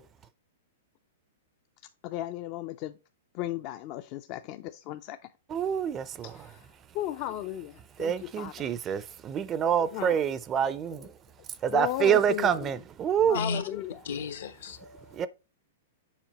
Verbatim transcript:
Okay, I need a moment to bring my emotions back in. Just one second. Oh, yes, Lord. Oh, hallelujah. Thank, Thank you, you Jesus. We can all praise while you, because I feel it coming. Ooh. Hallelujah. Jesus. Yeah.